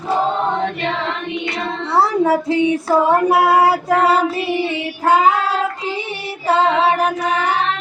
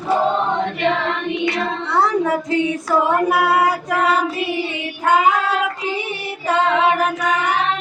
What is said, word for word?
નથી સોના ચાંદી થાળ પિત્તળના